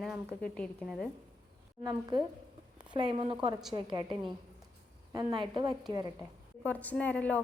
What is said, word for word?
നമുക്ക് കിട്ടിയിരിക്കുന്നത്. നമുക്ക് ഫ്ലെയിം ഒന്ന് കുറച്ച് വെക്കാട്ടെ. ഇനി നന്നായിട്ട് വറ്റി വരട്ടെ. കുറച്ച് നേരം ലോ